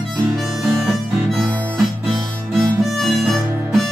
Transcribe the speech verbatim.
(no speech)